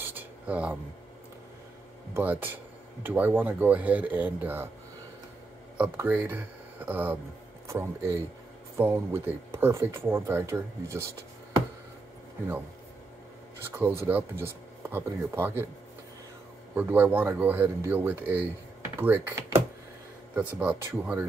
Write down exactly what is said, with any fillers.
Um, but do I want to go ahead and uh, upgrade um, from a phone with a perfect form factor? You just, you know, just close it up and just pop it in your pocket? Or do I want to go ahead and deal with a brick that's about two hundred